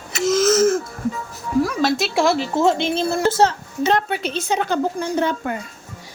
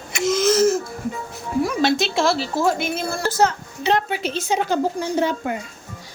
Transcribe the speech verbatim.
Hmm, mantika, gikuha din mo sa dropper kay isa ra kabuk ng dropper.